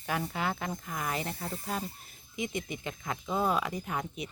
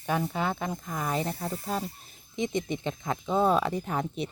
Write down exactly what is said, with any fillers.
การค้าการขายนะคะทุกท่านที่ติดติดขัดขัดก็อธิษฐานจิต